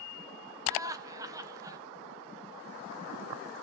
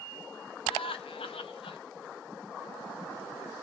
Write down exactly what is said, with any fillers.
(no speech)